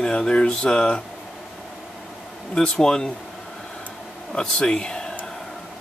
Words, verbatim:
You know, there's uh, this one, let's see,